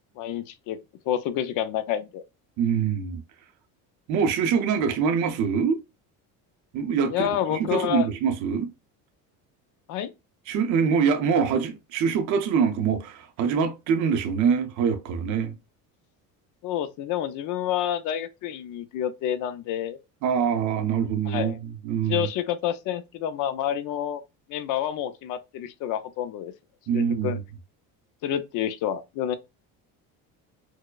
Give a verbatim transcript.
毎日結構拘束時間長いんで。うん。もう就職なんか決まります？やってる、いやー、就僕活動なんかは、します？はい。就、もうや、もうはじ、就職活動なんかもう始まってるんでしょうね。早くからね。そうですね。でも自分は大学院に行く予定なんで、ああ、なるほどね。はい。う一応就ん。活はしてるんですけど、まあ周りのメンバーはもう決まってる人がほとんどですね。う就職ん。するっていう人は、よねん